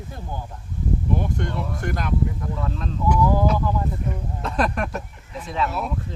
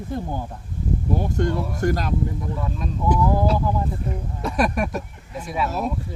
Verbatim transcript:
คือหมอบอ่ะโอ้ซื้อซื้อนำในมูลมันอ๋อเข้ามาจะตัวจะซื้อดำมันคือ